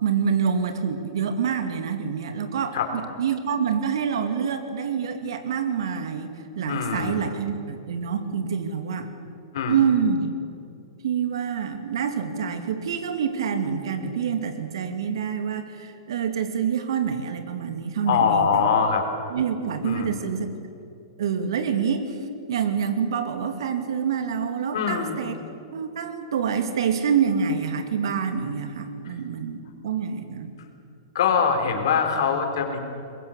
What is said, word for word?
มันมันลงมาถูกเยอะมากเลยนะเดี๋ยวนี้แล้วก็ยี่ห้อมันก็ให้เราเลือกได้เยอะแยะมากมายหลายไซส์หลายขนาดเลยเนาะจริงๆแล้วว่าอืมพี่ว่าน่าสนใจคือพี่ก็มีแพลนเหมือนกันแต่พี่ยังตัดสินใจไม่ได้ว่าเออจะซื้อยี่ห้อไหนอะไรประมาณนี้เท่านั้นเองครับมีโอกาสที่จะซื้อสักเออแล้วอย่างนี้อย่างอย่างคุณปอบอกว่าแฟนซื้อมาแล้วแล้วตั้งสเตตั้งตัวสเตชันยังไงอะคะที่บ้านอย่างเงี้ยค่ะมันมันต้องยังไงนะก็เห็นว่าเขาจะมี